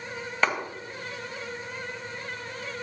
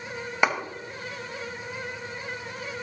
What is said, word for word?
(no speech)